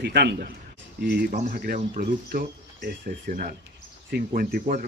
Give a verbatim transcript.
citando. Y vamos a crear un producto excepcional. cincuenta y cuatro